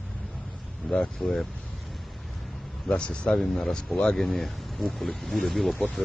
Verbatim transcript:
dakle, da se stavim na raspolaganje ukoliko bude bilo potrebno.